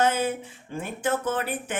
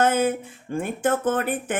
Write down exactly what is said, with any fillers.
নিত্য করিতে